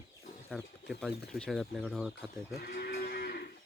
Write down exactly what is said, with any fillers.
चार ते पाच बीट शाळेत आपल्याकडं हवा खाता येतं.